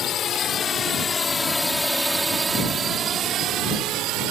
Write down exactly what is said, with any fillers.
(no speech)